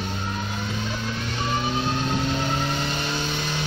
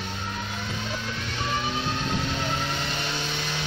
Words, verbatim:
(no speech)